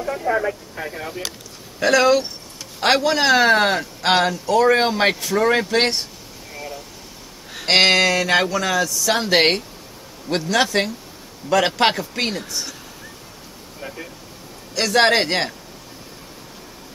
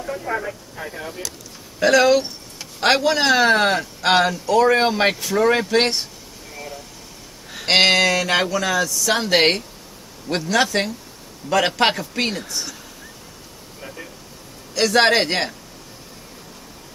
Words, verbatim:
Hi, can I help you? Hello. I want a, an Oreo McFlurry, please. And I want a sundae with nothing but a pack of peanuts. Nothing? Is that it? Yeah.